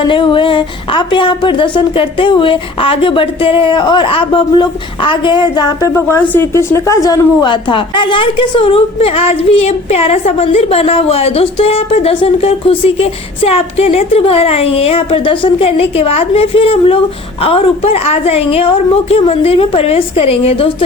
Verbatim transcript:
बने हुए हैं। आप यहाँ पर दर्शन करते हुए आगे बढ़ते रहे और अब हम लोग आ गए हैं जहाँ पे भगवान श्री कृष्ण का जन्म हुआ था। कारागार के स्वरूप में आज भी ये प्यारा सा मंदिर बना हुआ है। दोस्तों यहाँ पर दर्शन कर खुशी के से आपके नेत्र भर आएंगे। यहाँ पर दर्शन करने के बाद में फिर हम लोग और ऊपर आ जाएंगे और मुख्य मंदिर में प्रवेश करेंगे। दोस्तों